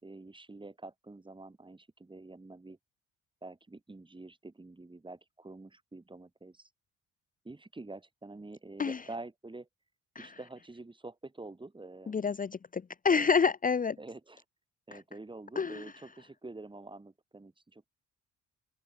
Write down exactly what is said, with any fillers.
Eee, yeşilliğe kattığın zaman aynı şekilde yanına bir belki bir incir dediğin gibi, belki kurumuş bir domates. İyi fikir gerçekten, hani, eee, ga gayet böyle iştah açıcı bir sohbet oldu. Eee Biraz acıktık. Evet. Evet, evet öyle oldu. Eee, çok teşekkür ederim ama anlattıkların için. Çok